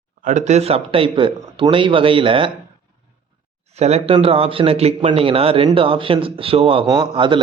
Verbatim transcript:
அடுத்து சப்டைப்பு துணை வகையில் செலக்ட்ன்ற ஆப்ஷனை கிளிக் பண்ணிங்கன்னா ரெண்டு ஆப்ஷன்ஸ் ஷோ ஆகும். அதில்